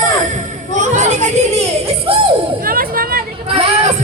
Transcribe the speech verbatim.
Oh, halika din eh. Let's go! Lamas, mama.